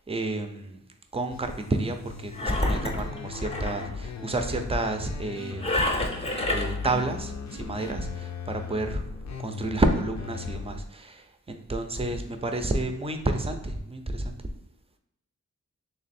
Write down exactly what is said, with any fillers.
eh, con carpintería, porque pues, tenía que armar como ciertas, usar ciertas eh, eh, tablas, ¿sí? Maderas, para poder construir las columnas y demás. Entonces me parece muy interesante, muy interesante.